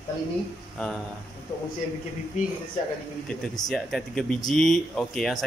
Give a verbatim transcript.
kali ni. Uh, untuk usia B K B P kita siapkan tiga biji. Kita siapkan tiga biji. Okey, yang